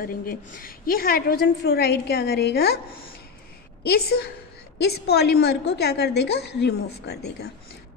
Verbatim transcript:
करेंगे। ये hydrogen fluoride क्या करेगा, इस इस पॉलीमर को क्या कर देगा, रिमूव कर देगा।